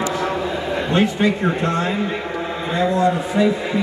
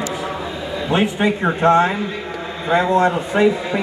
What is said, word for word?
Please take your time, travel at a safe speed.